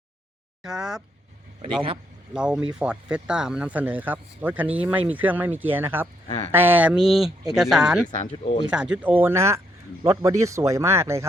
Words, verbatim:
ครับสวัสดีครับเรามี Ford Fiesta มานำเสนอครับรถคันนี้ไม่มีเครื่องไม่มีเกียร์นะครับแต่มีเอกสารเอกสารชุดโอนเอกสารชุดโอนนะฮะรถบอดี้สวยมากเลยครับ